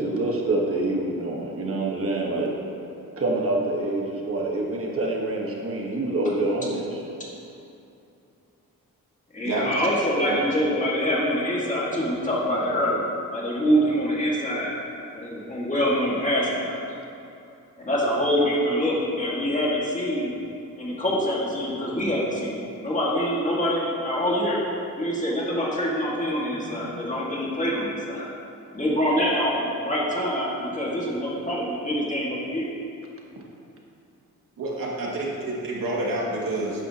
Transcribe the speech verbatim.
little stuff that he was doing, you know what I'm saying? Like, coming off the age, just wanted, if anytime he ran the screen, he was always doing this. And I also like to talk about it having on the inside too. We talked about that earlier. Like they moved him on the inside on well-known passing. And that's a whole different look that we haven't seen, and the Colts haven't seen because we haven't seen it. Nobody, we, nobody, all year, we said nothing about Tre'Quan playing on the inside because I don't think he played on the inside. They brought that out at the right time because this was probably the biggest game of the year. Well, I, I think they brought it out because